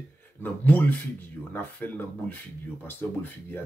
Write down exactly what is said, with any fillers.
dans boule figure, n'a fait dans boule figure, pasteur boule figure